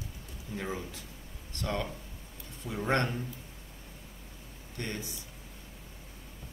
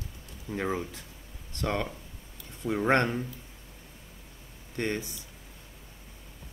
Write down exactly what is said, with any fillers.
in the root. So if we run this,